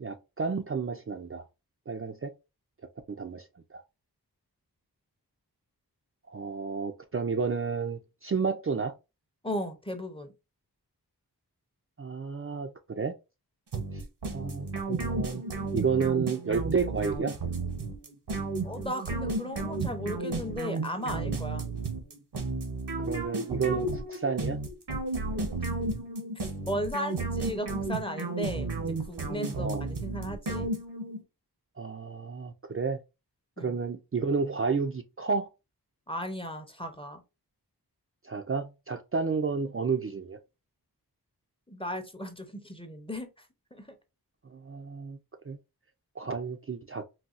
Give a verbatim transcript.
약간 단맛이 난다. 빨간색, 약간 단맛이 난다. 어, 그럼 이거는 신맛도 나? 어, 대부분. 아, 그래? 어, 이거는 열대 과일이야? 어, 나 근데 그런 건 잘 모르겠는데 아마 아닐 거야. 그러면 이거는 국산이야? 원산지가 국산은 아닌데 이제 국내에서 어, 많이 생산하지. 아, 그래? 응. 그러면 이거는 과육이 커? 아니야, 작아. 작아? 작다는 건 어느 기준이야? 나의 주관적인 기준인데. 아, 그래? 과육이 작다.